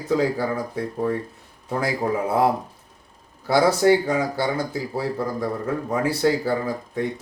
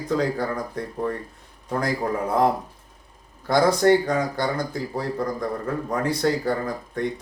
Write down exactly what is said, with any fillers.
துளை கரணத்தை போய் துணை கொள்ளலாம். கரசை க கரணத்தில் போய் பிறந்தவர்கள் வணிசை கரணத்தை